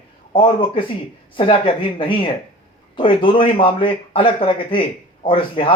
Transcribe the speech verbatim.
और वो किसी सजा के अधीन नहीं है, तो ये दोनों ही मामले अलग तरह के थे और इस लिहाज